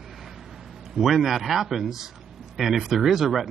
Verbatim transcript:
When that happens, and if there is a retinopathy,